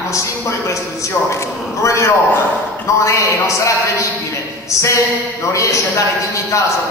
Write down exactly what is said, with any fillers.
Simboli per istruzione, come dirò, non è, non sarà credibile se non riesce a dare dignità alla sua